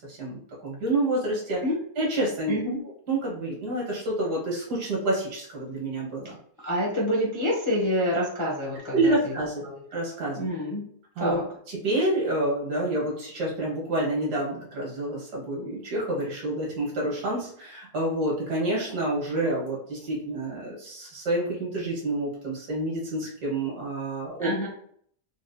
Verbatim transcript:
совсем таком юном возрасте. Мгм. Я честно не Мгм. помню. Ну, как бы, ну, это что-то вот из скучно-классического для меня было. А это были пьесы или рассказы, вот Это были когда ты рассказы, писала их? рассказы. М, А вот так. теперь, э, да, я вот сейчас прям буквально недавно как раз взяла с собой Чехова, решила дать ему второй шанс. А, вот, и, конечно, уже вот действительно со своим каким-то жизненным опытом, со своим медицинским, а, опытом Ага.